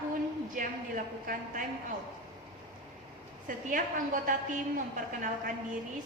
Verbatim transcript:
pun jam dilakukan time out. Setiap anggota tim memperkenalkan diri